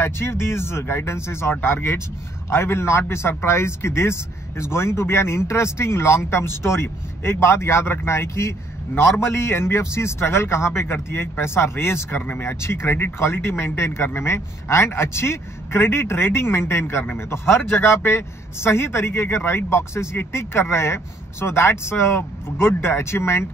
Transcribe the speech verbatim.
achieve these guidances or targets, I will not be surprised कि this is going to be an interesting long-term story. एक बात याद रखना है कि नॉर्मली एनबीएफसी स्ट्रगल कहां पे करती है, पैसा रेज करने में, अच्छी क्रेडिट क्वालिटी मेंटेन करने में एंड अच्छी क्रेडिट रेटिंग मेंटेन करने में. तो हर जगह पे सही तरीके के राइट बॉक्सेस ये टिक कर रहे हैं. So that's good achievement.